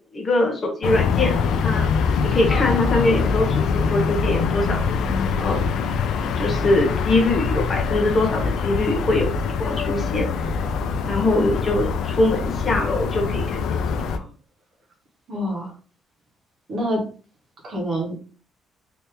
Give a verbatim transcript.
一个手机软件，它你可以看它上面有时候提示说今天有多少，呃，就是几率有百分之多少的几率会有极光出现，然后你就出门下楼就可以看见极光。哇，那可能